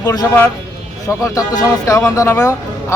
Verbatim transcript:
পৌরসভার সকল ছাত্র সমাজকে আহ্বান জানাবো